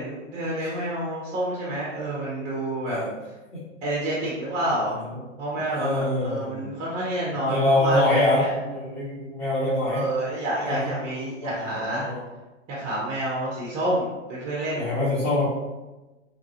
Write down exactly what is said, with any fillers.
เธอเลี้ยงแมวส้มใช่ไหมเออมันดูแบบเอเนอร์เจติกหรือเปล่าเพราะแมวเเราแบบเออออมันค่อนข้างที่จะนอนแมวเราทั้งวันอะไรหงอยเหรออย่างเงี้ยแมวแมวเราจะหงอยเอออยากอยากอยากมีอ๋ออยากหาอยากหาแมวสีส้มเป็นเพื่อนเล่น อยากให้แมวสีส้ม